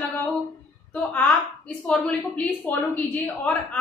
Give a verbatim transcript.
लगा हो तो आप इस फॉर्मूले को प्लीज फॉलो कीजिए और